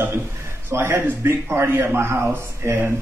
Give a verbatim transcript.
So I had this big party at my house, and